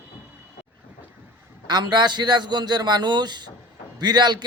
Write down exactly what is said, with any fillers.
আমরা সিরাজগঞ্জের মানুষ বিড়ালকে